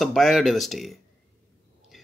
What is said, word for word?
the biodiversity.